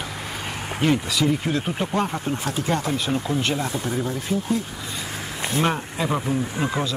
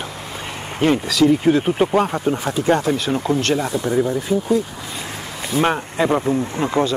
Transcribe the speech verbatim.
Niente, si richiude tutto qua, ho fatto una faticata, mi sono congelato per arrivare fin qui, ma è proprio una cosa